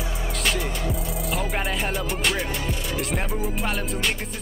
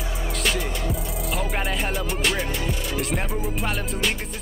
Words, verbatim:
Shit, ho got a hell of a grip. It's never a problem till niggas is